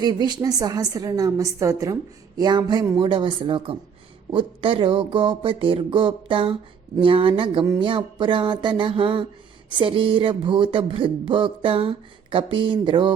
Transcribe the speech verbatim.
శ్రీ విష్ణు సహస్రనామ స్తోత్రం యాభై మూడవ శ్లోకం. ఉత్తరో గోపతిర్గోప్త జ్ఞానగమ్య పురాతనః శరీరభూత భృద్భోక్త కపీంద్రో